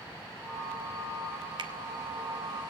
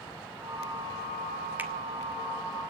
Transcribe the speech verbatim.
(no speech)